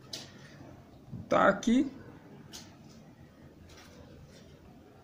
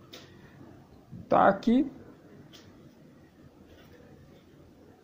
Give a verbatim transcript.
ताकि